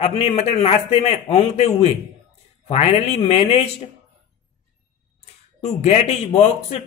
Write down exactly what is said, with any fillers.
अपने मतलब नाश्ते में ओंगते हुए, finally managed to get his box